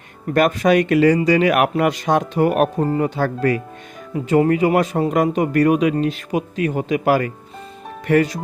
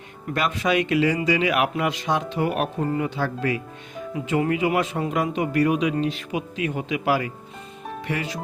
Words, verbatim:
ব্যবসায়িক লেনদেনে আপনার স্বার্থ অক্ষুণ্ণ থাকবে। জমিজমা সংক্রান্ত বিরোধের নিষ্পত্তি হতে পারে। ফেসবুক